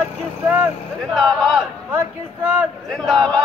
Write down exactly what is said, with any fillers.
पाकिस्तान जिंदाबाद, पाकिस्तान जिंदाबाद।